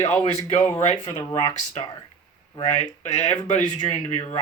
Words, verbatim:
They always go right for the rock star, right? Everybody's dream to be a rock